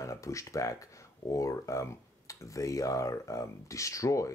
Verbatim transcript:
and are pushed back, or um, they are um, destroyed.